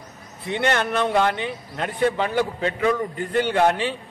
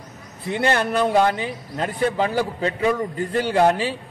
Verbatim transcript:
తినే అన్నం కానీ నడిచే బండ్లకు పెట్రోల్ డీజిల్ కానీ